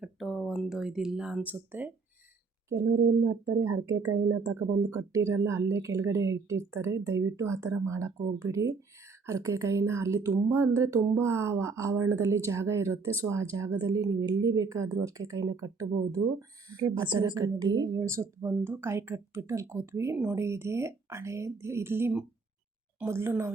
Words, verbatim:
ಕಟ್ಟೋ ಒಂದು ಇದಿಲ್ಲ ಅನಿಸುತ್ತೆ. ಕೆಲವ್ರು ಏನು ಮಾಡ್ತಾರೆ, ಹರಕೆಕಾಯಿನ ತಗೊಬಂದು ಕಟ್ಟಿರಲ್ಲ ಅಲ್ಲೇ ಕೆಳಗಡೆ ಇಟ್ಟಿರ್ತಾರೆ. ದಯವಿಟ್ಟು ಆ ಥರ ಮಾಡೋಕ್ಕೆ ಹೋಗ್ಬಿಡಿ. ಹರಕೆಕಾಯಿನ ಅಲ್ಲಿ ತುಂಬ ಅಂದರೆ ತುಂಬ ಆವರಣದಲ್ಲಿ ಜಾಗ ಇರುತ್ತೆ. ಸೊ ಆ ಜಾಗದಲ್ಲಿ ನೀವು ಎಲ್ಲಿ ಬೇಕಾದರೂ ಹರಕೆಕಾಯಿನ ಕಟ್ಟಬಹುದು. ಆ ಥರ ಕಟ್ಟಿ ಏಳು ಸುತ್ತು ಬಂದು ಕಾಯಿ ಕಟ್ಬಿಟ್ಟು ಅಲ್ಲಿ ಕೂತ್ವಿ. ನೋಡಿ ಇದೆ ಹಳೆ ಇಲ್ಲಿ ಮೊದಲು ನಾವು